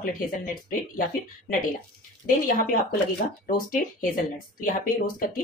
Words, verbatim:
Chocolate hazelnut spread या फिर Nutella. Then यहाँ पे आपको लगेगा रोस्टेड हेजलनट्स, तो यहाँ पे रोस्ट करके